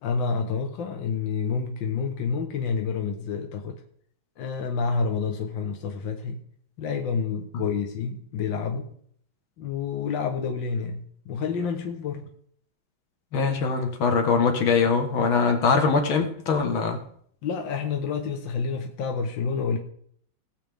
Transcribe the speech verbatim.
انا اتوقع ان ممكن ممكن ممكن يعني بيراميدز تاخدها. آه، معاها رمضان صبحي ومصطفى فتحي، لعيبه م- كويسين بيلعبوا، ولعبوا دولين يعني، وخلينا نشوف برضه. ماشي بقى نتفرج، هو الماتش جاي اهو. هو انا انت عارف الماتش امتى ولا؟ لا احنا دلوقتي بس خلينا في بتاع برشلونة